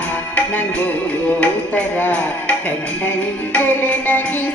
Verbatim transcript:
ನಂಗೋತರ ಕಣ್ಣಂಚಲೆ ನಗಿಸಿ